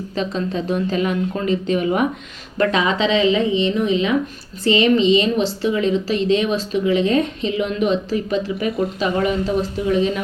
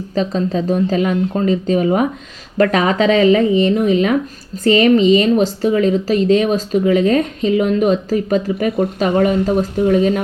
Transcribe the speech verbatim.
ಸಿಗ್ತಕ್ಕಂಥದ್ದು ಅಂತೆಲ್ಲ ಅಂದ್ಕೊಂಡಿರ್ತೀವಲ್ವ. ಬಟ್ ಆ ಥರ ಎಲ್ಲ ಏನೂ ಇಲ್ಲ. ಸೇಮ್ ಏನು ವಸ್ತುಗಳಿರುತ್ತೋ ಇದೇ ವಸ್ತುಗಳಿಗೆ ಇಲ್ಲೊಂದು ಹತ್ತು ಇಪ್ಪತ್ತು ರೂಪಾಯಿ ಕೊಟ್ಟು ತಗೊಳ್ಳೋ ಅಂಥ ವಸ್ತುಗಳಿಗೆ ನಾವು